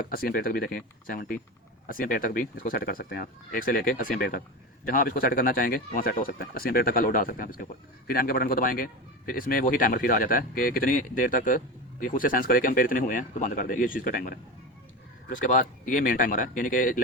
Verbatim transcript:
अस्सी एम्पेयर तक भी देखें, सेवेंटी अस्सी एम्पेयर तक भी इसको सेट कर सकते हैं आप, एक से लेके अस्सी एम्पेयर तक। जहाँ आप इसको सेट करना चाहेंगे वहाँ सेट हो सकता है। अस्सी एम्पेयर तक का लोड डाल सकते हैं आप इसके ऊपर। फिर एम के बटन को दबाएंगे, फिर इसमें वही टाइमर फिर आ जाता है कि कितनी देर तक ये खुद से सेंस करे कि एम्पेयर इतने हुए हैं तो बंद कर दे, ये चीज़ का टाइमर है। फिर उसके बाद ये मेन टाइमर है, यानी कि